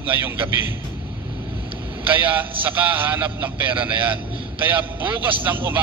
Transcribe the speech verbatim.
ngayong gabi. Kaya saka hanap ng pera na yan. Kaya bukas ng umaga